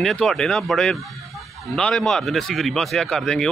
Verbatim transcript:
ने तुहाडे ना बड़े नारे मारदे ने, असीं गरीबां सेवा कर देंगे।